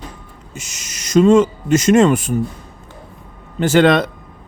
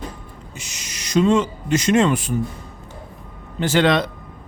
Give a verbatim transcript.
şunu düşünüyor musun? Mesela